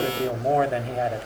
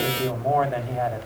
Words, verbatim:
a good deal more than he had